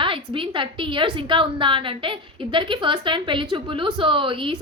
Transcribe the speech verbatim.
It's been thirty years ఇంకా ఉందా అని అంటే ఇద్దరికి ఫస్ట్ టైం పెళ్లి చూపులు. సో ఈ